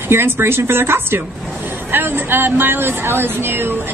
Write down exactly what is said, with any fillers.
your inspiration for their costume? Uh, Milo's Ella's new